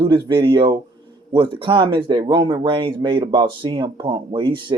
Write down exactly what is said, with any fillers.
do this video was the comments that Roman Reigns made about C M Punk, where he said